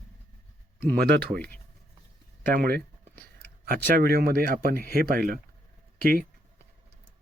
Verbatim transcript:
मदत होईल. त्यामुळे आजच्या व्हिडिओमध्ये आपण हे पाहिलं की